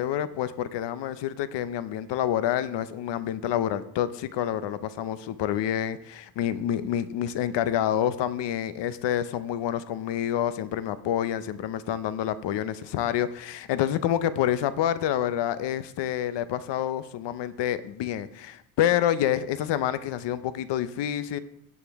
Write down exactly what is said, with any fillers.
Pues porque déjame decirte que mi ambiente laboral no es un ambiente laboral tóxico, la verdad lo pasamos súper bien. Mi, mi- mi- mis encargados también este, son muy buenos conmigo, siempre me apoyan, siempre me están dando el apoyo necesario. Entonces como que por esa parte, la verdad, este, la he pasado sumamente bien. Pero ya es- esta semana quizás ha sido un poquito difícil